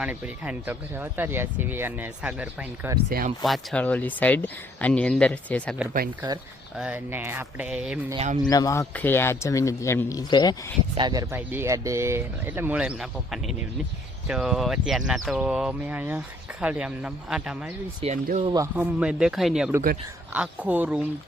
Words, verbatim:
પાણીપુરી ખાઈને તો ઘરે ઉતાર્યા છીએ અને સાગરભાઈ ઘર છે આમ પાછળ ઓલી સાઈડ આની અંદર છે સાગરભાઈ ઘર અને આપણે એમને આમ આખી આ જમીન એમની છે સાગરભાઈ દિયાડે એટલે મૂળ એમના પપ્પાની એમની તો અત્યારના તો અમે અહીંયા ખાલી આમ આટામાં આવી છીએ અને જો અમે દેખાય નહીં આપણું ઘર આખો રૂમ